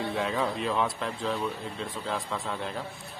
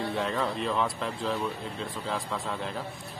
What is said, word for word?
मिल जाएगा और ये हॉर्स पाइप जो है वो एक डेढ़ सौ के आसपास आ जाएगा।